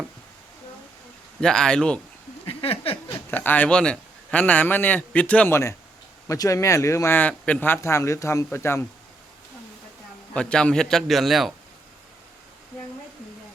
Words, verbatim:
อย่าอายลูกถ้าอายบ่เนี่ยหันหน้ามาเนี่ยปิดเทอมบ่เนี่ยมาช่วยแม่หรือมาเป็นพาร์ทไทม์หรือทำประจำประจำเฮ็ดจักเดือนแล้วยังไม่ถึงเดือน